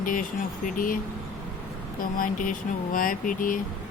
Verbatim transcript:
indication of P D A, comma indication of Y P D A,